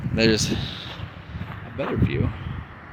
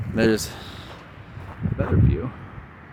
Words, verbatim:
There's a better view.